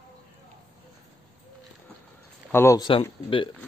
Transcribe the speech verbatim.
Halol sen bir